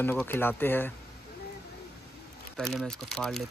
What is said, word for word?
को खिलाते हैं। पहले मैं इसको फाड़ लेता